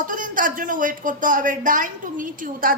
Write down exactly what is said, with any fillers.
কতদিন তার জন্য ওয়েট করতে হবে, ডাইং টু মিট ইউ, তার